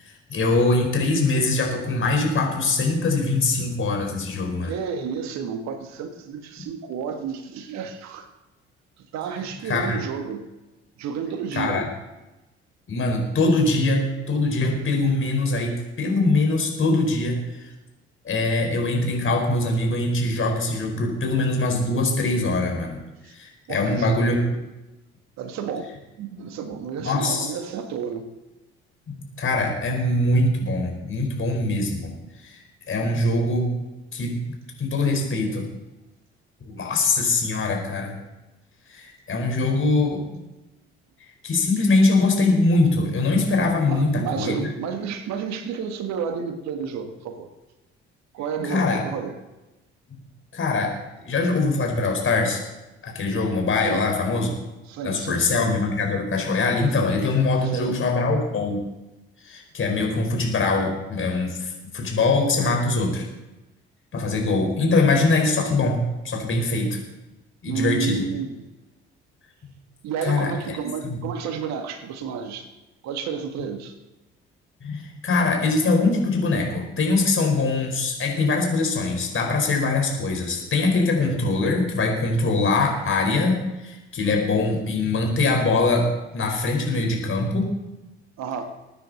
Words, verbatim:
Eu, em três meses, já tô com mais de quatrocentas e vinte e cinco horas nesse jogo, mano. É isso, irmão. quatrocentas e vinte e cinco horas. É, tu tá respirando o Cara, jogo. Jogando todo dia. cara, mano, todo dia, todo dia, pelo menos aí, pelo menos todo dia, é, eu entro em call com meus amigos e a gente joga esse jogo por pelo menos umas duas, três horas, mano. É Pô, um deve, bagulho. deve ser bom. Deve ser bom. Não ia ser, não, não ia Nossa, ser à toa, né? cara, é muito bom, muito bom mesmo. É um jogo que, com todo respeito, nossa senhora, cara, é um jogo que simplesmente eu gostei muito. Eu não esperava Ma- muita Mas, coisa. mas, me- mas me explica sobre a gameplay do jogo, por favor. Qual é a gameplay do Cara, rolê? cara, já ouviu falar de Brawl Stars? Aquele jogo mobile lá, famoso? Da Sim, sim. Supercell, mesmo criador do Clash Royale? Então, ele tem um modo de jogo que Sei. chama Brawl Ball, que é meio que um futebral, é um futebol que você mata os outros pra fazer gol. Então, imagina isso, só que bom, só que bem feito e divertido. Hum, e aí, como é Cara, que, como é, como é que são os bonecos, os personagens? Qual a diferença entre eles? Cara, existem algum tipo de boneco. Tem uns que são bons, é que tem várias posições, dá pra ser várias coisas. Tem aquele que é controller, que vai controlar a área, que ele é bom em manter a bola na frente do meio de campo. Aham.